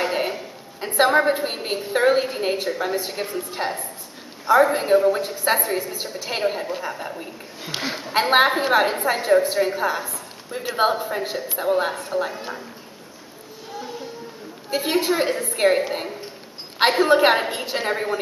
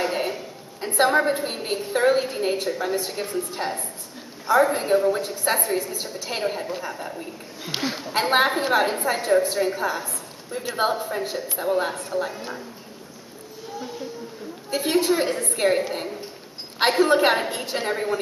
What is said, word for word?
Day, and somewhere between being thoroughly denatured by Mister Gibson's tests, arguing over which accessories Mister Potato Head will have that week, and laughing about inside jokes during class, we've developed friendships that will last a lifetime. The future is a scary thing. I can look out at each and every one